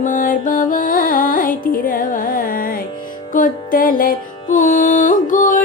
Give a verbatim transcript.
மார்பவாய் திரவாய் கொத்தலர் பூங்கோ